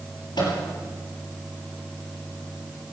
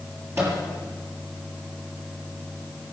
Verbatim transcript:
(no speech)